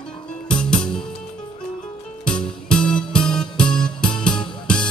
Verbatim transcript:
(no speech)